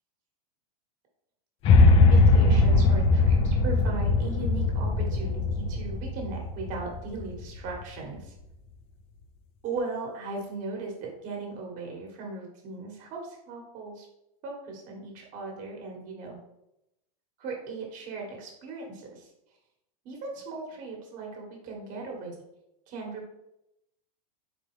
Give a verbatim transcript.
Vacations or trips provide a unique opportunity to reconnect without daily distractions. Well, I've noticed that getting away from routines helps couples focus on each other and, you know, create shared experiences. Even small trips like a weekend getaway can re-